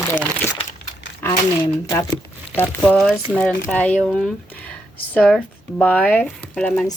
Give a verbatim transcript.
Then, anim. Tap, tapos, meron tayong surf bar, kalamansi.